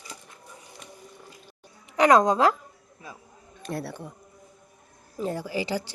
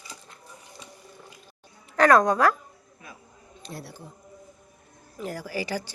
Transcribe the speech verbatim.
নাও বাবা, এ দেখো এ দেখো এটা হচ্ছে